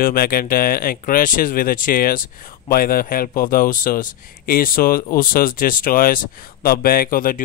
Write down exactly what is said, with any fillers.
McIntyre and crashes with the chairs by the help of the Usos. Usos destroys the back of the